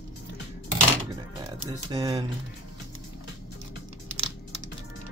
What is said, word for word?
I'm gonna add this in.